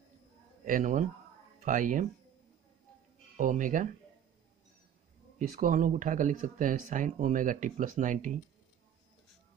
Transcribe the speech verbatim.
N one five M omega, इसको हम लोग उठा कर लिख सकते हैं sine omega T plus ninety